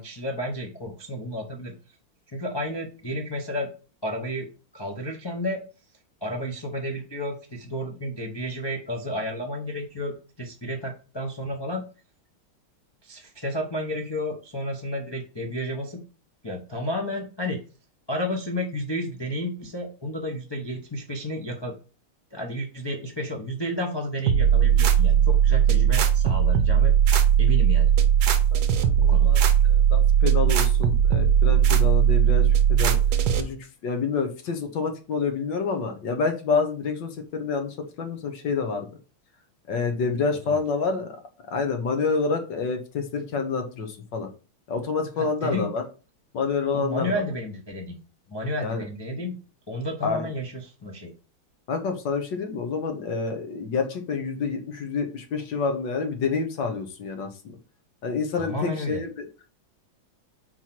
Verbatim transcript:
kişiler bence korkusunu bunu atabilir. Çünkü aynı diyelim ki mesela arabayı kaldırırken de arabayı stop edebiliyor. Vitesi doğru düzgün, debriyajı ve gazı ayarlaman gerekiyor. Vites bire taktıktan sonra falan vites atman gerekiyor. Sonrasında direkt debriyaja basıp ya tamamen hani araba sürmek yüzde yüz bir deneyim ise bunda da yüzde yetmiş beşini yakal hadi yüzde yetmiş beş yok. yüzde elliden fazla deneyim yakalayabiliyorsun yani. Çok güzel tecrübe sağlayacağını eminim yani. Bu konuda. Gaz pedal olsun, fren pedalı, debriyaj pedal. Çünkü ya bilmiyorum vites otomatik mi oluyor bilmiyorum ama ya belki bazı direksiyon setlerinde yanlış hatırlamıyorsam şey de vardı. E, debriyaj falan da var. Aynen manuel olarak e, vitesleri kendin arttırıyorsun falan. Ya, otomatik olanlar da var. Manuel olanlar Manuel de benim de denediğim. Manuel yani, de benim denediğim. Onda tamamen aynen. Yaşıyorsun o şeyi. Kankam sana bir şey diyeyim mi? O zaman e, gerçekten yüzde yetmiş yüzde yetmiş beş civarında yani bir deneyim sağlıyorsun yani aslında. Hani insana bir tek şey